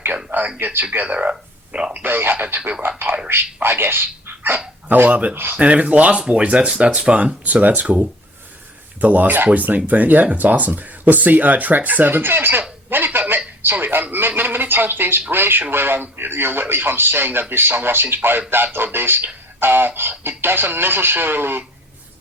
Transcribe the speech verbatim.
and uh, get together. Uh, you know, they happen to be vampires, I guess. I love it. And if it's Lost Boys, that's that's fun. So that's cool. If the Lost yeah. Boys thing, yeah, it's awesome. Let's see, uh, Trek Seven. Many times, many, many, sorry, um, many, many times the inspiration where I'm, you know, if I'm saying that this song was inspired that or this, uh, it doesn't necessarily